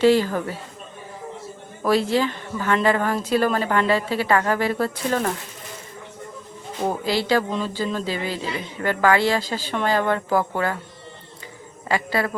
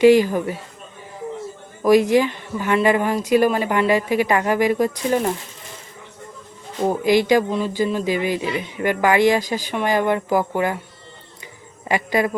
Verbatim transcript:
করতেই হবে। ওই যে ভান্ডার ভাঙছিল, মানে ভান্ডার থেকে টাকা বের করছিল না, ও এইটা বুনুর জন্য দেবেই দেবে। এবার বাড়ি আসার সময় আবার পকোড়া, একটার